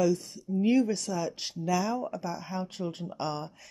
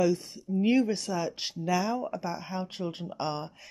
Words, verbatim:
both new research now about how children are